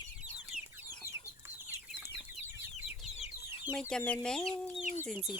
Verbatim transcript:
ไม่จำแม่แม่สินสี